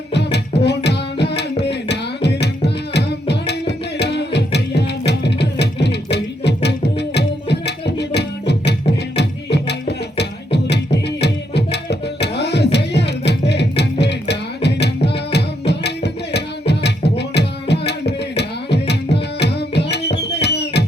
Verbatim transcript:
(no speech)